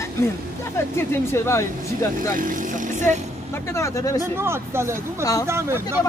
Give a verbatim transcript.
Men, fè tete misè ba jida te da yi. Se, n'a pas de mais non, tout à l'heure, tout me dit